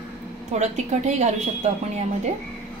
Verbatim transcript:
थोडं तिखटही घालू शकतो आपण यामध्ये।